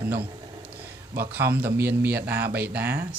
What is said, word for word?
nông bà không tầm miên miệt đà bày đá